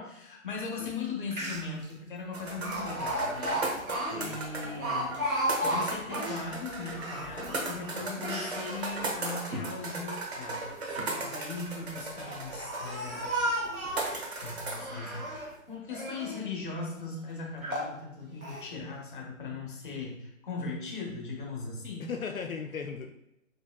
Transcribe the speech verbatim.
Mas eu gostei muito do instrumento, porque era uma coisa muito legal. Com questões religiosas, os pais acabaram tentando tirar, sabe, para não ser convertido, digamos assim. Entendo.